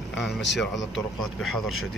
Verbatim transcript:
الآن المسير على الطرقات بحذر شديد.